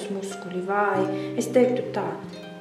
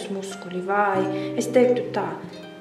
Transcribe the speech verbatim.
muskuļi vāji. Es teiktu tā,